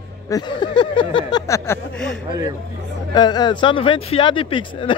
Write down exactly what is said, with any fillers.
É, é, só não vende fiado e Pix.